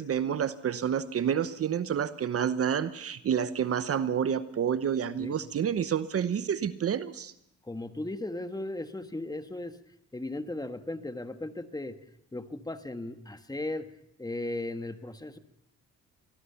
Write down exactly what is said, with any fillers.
vemos las personas que menos tienen son las que más dan y las que más amor y apoyo y Sí. amigos tienen y son felices y plenos. Como tú dices, eso eso es eso es evidente de repente, de repente te preocupas en hacer, eh, en el proceso